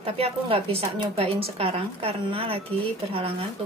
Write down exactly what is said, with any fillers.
Tapi aku nggak bisa nyobain sekarang karena lagi berhalangan.